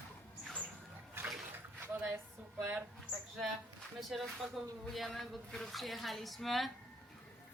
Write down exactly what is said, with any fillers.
Woda jest super, także my się rozpakowujemy, bo dopiero przyjechaliśmy.